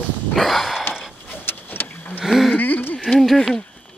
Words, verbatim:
እንደገና